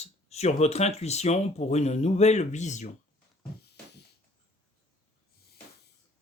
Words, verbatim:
sur votre intuition pour une nouvelle vision.